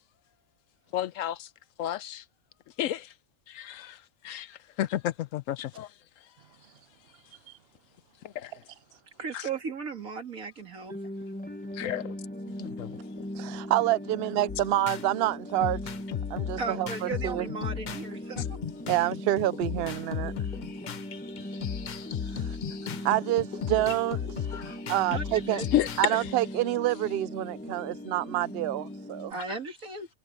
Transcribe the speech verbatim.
Clubhouse Plus. Crystal, if you want to mod me, I can help. I'll let Jimmy make the mods. I'm not in charge. I'm just oh, a helper you're the too. Only mod in here, so. Yeah, I'm sure he'll be here in a minute. I just don't uh, take it. I don't take any liberties when it comes. It's not my deal. So I understand.